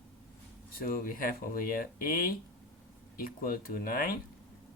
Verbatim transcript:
So we have over here a equal to nine